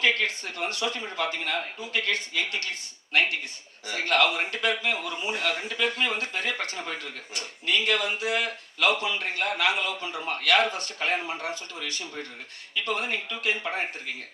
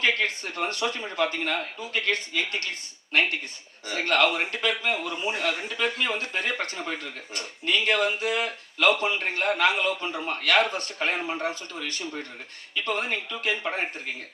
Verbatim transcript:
Two K kids இப்போ வந்து social media பார்த்தீங்கன்னா two K kids eighty kids ninety kids சரிங்களா, அவங்க ரெண்டு பேருக்குமே ஒரு மூணு ரெண்டு பேருக்குமே வந்து பெரிய பிரச்சனை போயிட்டு இருக்கு. நீங்க வந்து லவ் பண்றீங்களா, நாங்க லவ் பண்றோமா, யார் ஃபர்ஸ்ட் கல்யாணம் பண்றான்னு சொல்லிட்டு ஒரு விஷயம் போயிட்டு இருக்கு. இப்போ வந்து நீங்க டூ கேன்னு படம் எடுத்திருக்கீங்க.